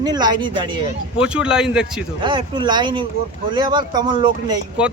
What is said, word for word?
লাইনই দাঁড়িয়ে গেছে, প্রচুর লাইন দেখছি তো। হ্যাঁ, একটু লাইন খোলে আবার তেমন লোক নেই।